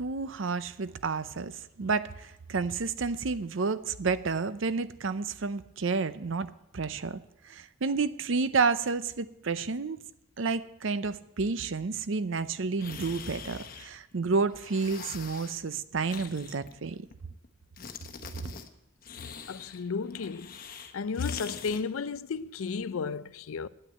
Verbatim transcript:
too harsh with ourselves. But consistency works better when it comes from care, not pressure. When we treat ourselves with patience, like kind of patience, we naturally do better. Growth feels more sustainable that way. Absolutely. And you know, sustainable is the key word here.